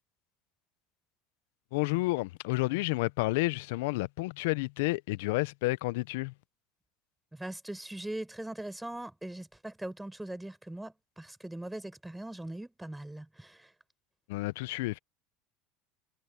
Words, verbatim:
Bonjour, aujourd'hui j'aimerais parler justement de la ponctualité et du respect, qu'en dis-tu? Vaste sujet, très intéressant et j'espère que tu as autant de choses à dire que moi parce que des mauvaises expériences, j'en ai eu pas mal. On en a tous eu.